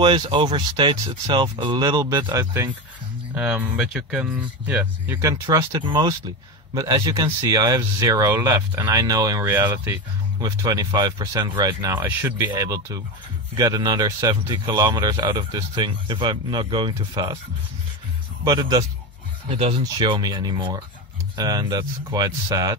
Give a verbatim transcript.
always overstates itself a little bit, I think, um, but you can, yeah, you can trust it mostly. But as you can see, I have zero left, and I know in reality, with twenty-five percent right now, I should be able to get another seventy kilometers out of this thing if I'm not going too fast. But it does, it doesn't show me anymore, and that's quite sad.